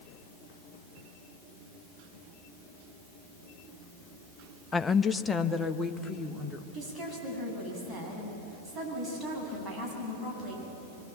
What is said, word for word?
I understand that I wait for you under... He scarcely heard what he said, suddenly startled him by asking abruptly,